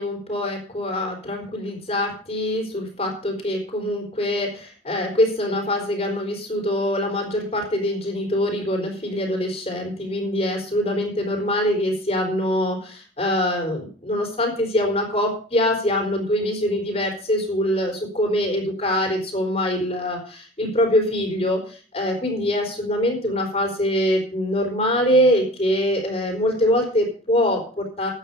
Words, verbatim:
un po', ecco, a tranquillizzarti sul fatto che comunque, ehm, questa è una fase che hanno vissuto la maggior parte dei genitori con figli adolescenti, quindi è assolutamente normale che si hanno ehm, nonostante sia una coppia, si hanno due visioni diverse sul su come educare, insomma, il il proprio figlio. Ehm, quindi è assolutamente una fase normale e che, ehm, molte volte può portarti